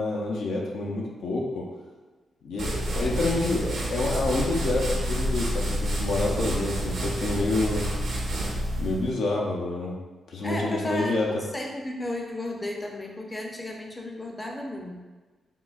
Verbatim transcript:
na dieta, comendo muito pouco. E é literalmente é a única dieta que eu fiz, sabe? Eu morar sozinho, assim, é meio, meio bizarro, né? Principalmente a questão da dieta. Eu não sei porque eu engordei também, porque antigamente eu não engordava nunca.